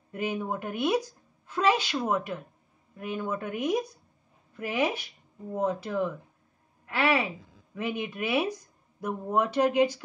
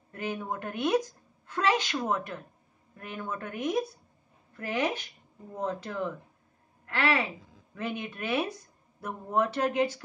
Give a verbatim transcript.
Rainwater is fresh water. Rainwater is fresh water. And when it rains, the water gets